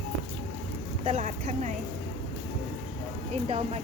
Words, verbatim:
ตลาดข้างใน Indoor Market